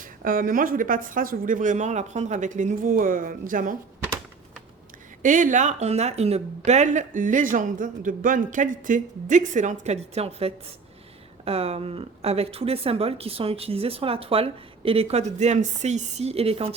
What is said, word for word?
Euh, mais moi, je voulais pas de strass, je voulais vraiment la prendre avec les nouveaux euh, diamants. Et là, on a une belle légende de bonne qualité, d'excellente qualité en fait, euh, avec tous les symboles qui sont utilisés sur la toile et les codes D M C ici et les quantités.